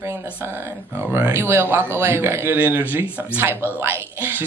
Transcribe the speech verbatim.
bring the sun. All right. You will walk away you got with good energy. Some type of light.